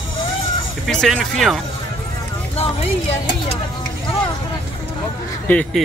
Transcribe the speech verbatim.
Et puis c'est une fille, hein? Non, هي هي